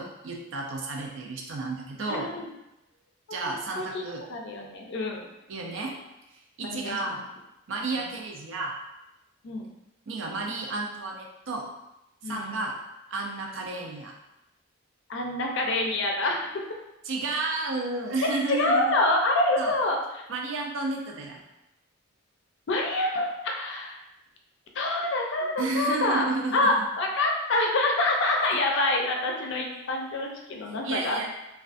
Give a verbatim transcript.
言ったとされている人なんだけど、じゃあさん択言うね。いちがマリア・テレジア、うん、にがマリー・アントワネット、さんがアンナ・カレーニア。アンナ・カレーニアだ。違う。え、違うの？あれ嘘。マリー・アントワネットだよ。マリー・アント、そうだそうだそうだ。あ、わかった。やばい、私の一般常識のなさが。